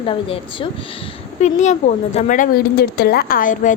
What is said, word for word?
ഉണ്ടാവും വിചാരിച്ചു. അപ്പോൾ ഇന്ന് ഞാൻ പോകുന്നത് നമ്മുടെ വീടിൻ്റെ അടുത്തുള്ള ആയുർവേദ